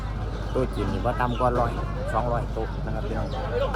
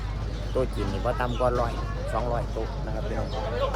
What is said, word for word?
ตัวจีนนี่ว่าต่ำกว่าร้อยสองร้อยตัวนะครับพี่น้อง